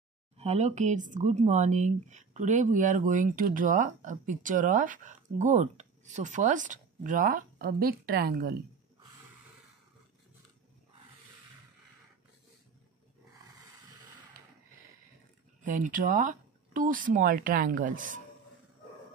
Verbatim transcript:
Hello kids, good morning. Today we are going to draw a picture of goat. So first draw a big triangle. Then draw two small triangles.